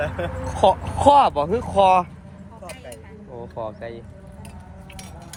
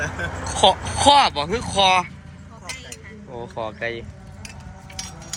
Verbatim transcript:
คอข้อบอกคือคอโอ้คอไก่